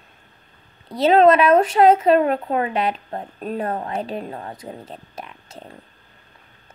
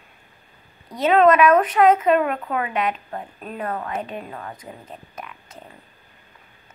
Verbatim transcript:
You know what? I wish I could record that, but no, I didn't know I was gonna get that thing.